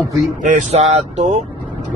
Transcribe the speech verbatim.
Exacto.